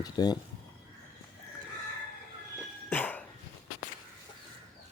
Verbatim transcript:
வச்சுட்டேன்.